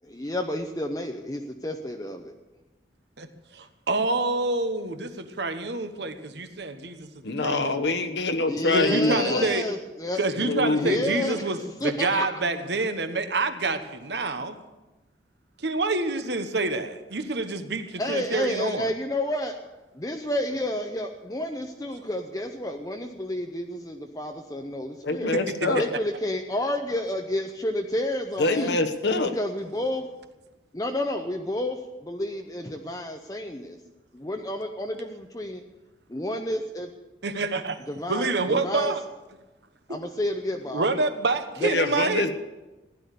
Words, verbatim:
Yeah, but he still made it. He's the testator of it. Oh, this is a triune play because you saying Jesus is the No, we ain't doing no triune. You trying to say because you trying to say yeah. Jesus was the guy back then that made I got you now. Kenny, why you just didn't say that? You should have just beat your hey, Trinitarian hey, on. Hey, you know what? This right here, yeah, one is two, because guess what? One is believe Jesus is the Father, Son, and Holy Spirit. They really can't argue against Trinitarians on they that because we both, no, no, no, we both believe in divine sameness. One only, only difference between oneness and divine. Believe in what? I'm gonna say it again, Bob. Run that back, get it, man.